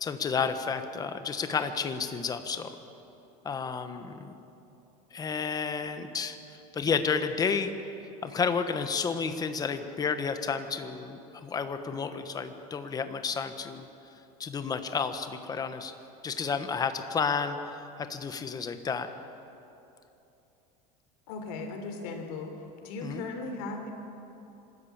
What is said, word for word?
something to that effect, uh, just to kind of change things up. So, um, and but yeah, during the day, I'm kind of working on so many things that I barely have time to. I work remotely, so I don't really have much time to to do much else, to be quite honest. Just because I have to plan, I have to do a few things like that. Okay, understandable. Do you hmm currently have